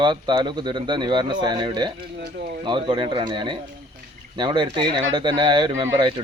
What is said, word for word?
താലൂക്ക് ദുരന്ത നിവാരണ സേനയുടെ മാവൂർ കോർഡിനേറ്ററാണ് ഞാൻ. ഞങ്ങളുടെ അടുത്ത് ഞങ്ങളുടെ തന്നെ ആയ ഒരു മെമ്പറായിട്ടുണ്ട്.